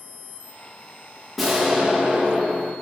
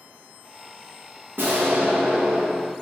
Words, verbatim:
(no speech)